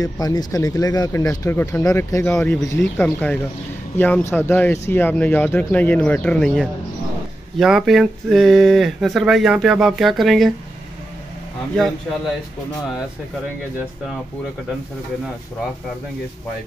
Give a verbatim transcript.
पानी इसका निकलेगा, कंडेंसर को ठंडा रखेगा और ये बिजली कम खाएगा। ये आम सादा एसी आपने याद रखना, ये इन्वर्टर नहीं है। यहाँ पे नसर भाई यहाँ पे अब आप क्या करेंगे? हम इंशाल्लाह इसको ना ऐसे करेंगे जिस तरह पूरे कंडेंसर पे ना सुराख कर देंगे इस पाइप